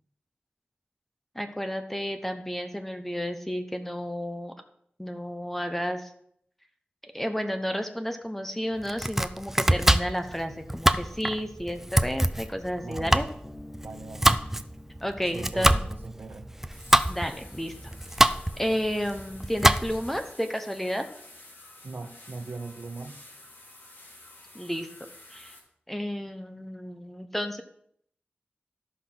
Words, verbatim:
Acuérdate, también se me olvidó decir que no, no hagas, eh, bueno, no respondas como sí o no, sino como que termina la frase, como que sí, sí es terrestre, cosas así, dale. Vale, vale. Ok, Sí, entonces, terrestre, sí, terrestre. dale, listo. Em, ¿tiene plumas de casualidad? No, no tiene plumas. Listo. Em, entonces,